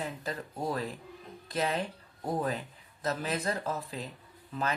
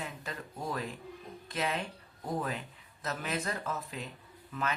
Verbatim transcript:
center O A. क्या है? O है. The measure of a